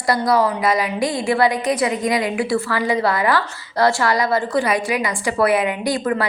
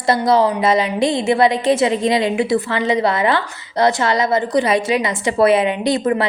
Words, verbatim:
అప్రమత్తంగా ఉండాలండి. ఇదివరకే జరిగిన రెండు తుఫాన్ల ద్వారా చాలా వరకు రైతులే నష్టపోయారండి. ఇప్పుడు